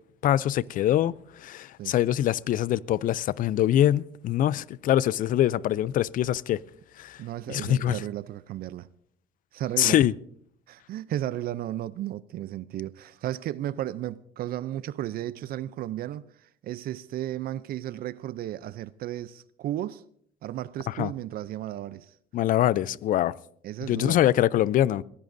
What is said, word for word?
paso se quedó, Mm. sabiendo si las piezas del pop las está poniendo bien. No, es que claro, si a usted se le desaparecieron tres piezas que No, esa, y son esa, esa iguales. regla toca cambiarla. Esa regla, Sí, esa regla no, no, no tiene sentido. ¿Sabes qué? Me, pare- me causa mucha curiosidad, de hecho, es alguien colombiano. Es este man que hizo el récord de hacer tres cubos, armar tres cubos ajá. mientras hacía malabares. Malabares, wow. Esa es Yo, yo no dura. sabía que era colombiano.